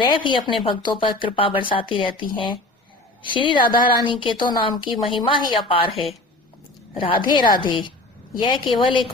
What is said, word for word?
वे भी अपने भक्तों पर कृपा बरसाती रहती हैं। श्री राधा रानी के तो नाम की महिमा ही अपार है। राधे राधे। यह केवल एक